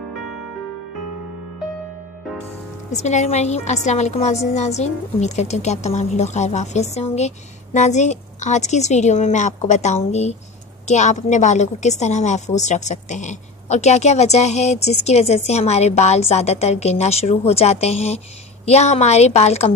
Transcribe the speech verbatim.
बिस्मिल्लाहिर्रहमानिर्रहीम। अस्सलाम वालेकुम अज़ीज़ नाज़रीन, उम्मीद करती हूँ कि आप तमाम ही लोग खैर वाफियत से होंगे। नाज़रीन, आज की इस वीडियो में मैं आपको बताऊँगी कि आप अपने बालों को किस तरह महफूज रख सकते हैं और क्या क्या वजह है जिसकी वजह से हमारे बाल ज़्यादातर गिरना शुरू हो जाते हैं या हमारे बाल कम